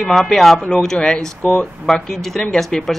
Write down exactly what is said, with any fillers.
वहाँ पे आप लोग जो है इसको बाकी जितने भी गेस्ट पेपर्स